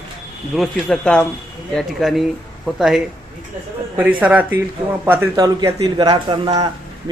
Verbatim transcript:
दुरुस्तीचं काम या ठिकाणी होत आहे. परिसरातील किंवा पाथरी तालुक्यातील ग्राहकांना